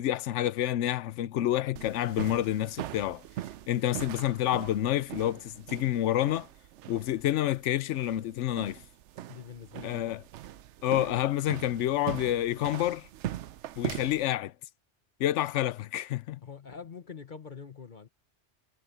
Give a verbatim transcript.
دي احسن حاجه فيها، ان هي حرفيا كل واحد كان قاعد بالمرض النفسي بتاعه. انت مثلا مثلا بتلعب بالنايف اللي هو بتيجي من ورانا وبتقتلنا، ما تتكيفش الا لما تقتلنا نايف. اه اه ايهاب مثلا كان بيقعد يكمبر ويخليه قاعد يقطع خلفك. هو ايهاب ممكن يكبر اليوم كله عادي.